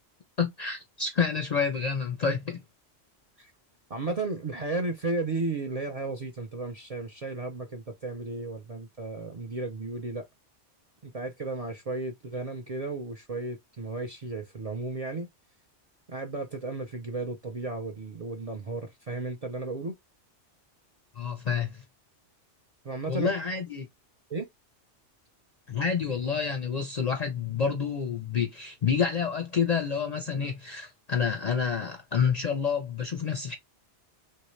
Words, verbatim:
اشمعنى شوية غنم طيب؟ عامة الحياة الريفية دي اللي هي الحياة بسيطة، انت بقى مش شايل مش شايل همك انت بتعمل ايه ولا انت مديرك بيقول ايه، لا. انت قاعد كده مع شوية غنم كده وشوية مواشي في العموم يعني، قاعد بقى بتتأمل في الجبال والطبيعة وال... والأنهار، فاهم انت اللي انا بقوله؟ اه فاهم. عامة والله الواحد عادي. ايه. عادي والله، يعني بص الواحد برضو بي... بيجي عليه اوقات كده اللي هو مثلا ايه، انا انا انا ان شاء الله بشوف نفسي